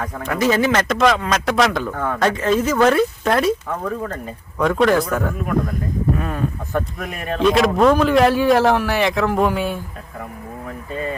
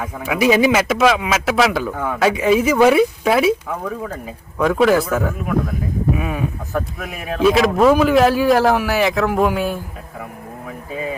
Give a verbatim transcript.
అంటే ఇవన్నీ మెట్ట మెట్ట పంటలు. ఇది వరి ప్యాడీ వరి కూడా అండి, వరి కూడా వేస్తారా? ఇక్కడ భూముల వాల్యూ ఎలా ఉన్నాయి? ఎకరం భూమి ఎకరం భూమి అంటే